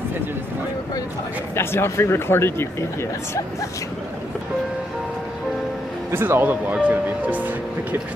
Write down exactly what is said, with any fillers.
That's not pre-recorded, you idiots. This is all the vlog's gonna be, just like the kid.